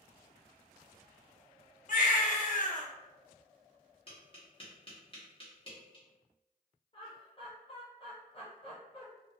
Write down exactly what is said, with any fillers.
(no speech)